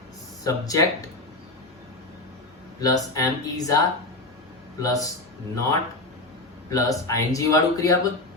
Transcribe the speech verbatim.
subject plus am is are plus not plus ing વાળું ક્રિયાપદ